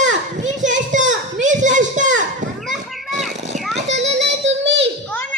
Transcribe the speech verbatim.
मी श्रेष्ठ, मी श्रेष्ठ.